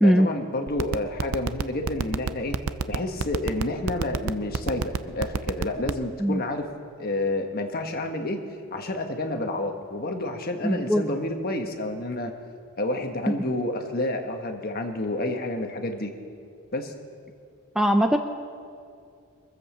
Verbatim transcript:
آآ إمم. طبعًا برضه آآ حاجة مهمة جدًا إن إحنا إيه، نحس إن إحنا ما مش سايبة من الآخر كده، لأ لازم تكون إمم. عارف آآ ما ينفعش أعمل إيه عشان أتجنب العواقب، وبرضه عشان أنا إنسان مضبوط. ضميري كويس، أو إن أنا واحد عنده أخلاق، أو حد عنده أي حاجة من الحاجات دي، بس. آه عامةً